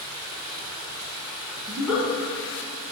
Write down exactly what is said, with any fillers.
(no speech)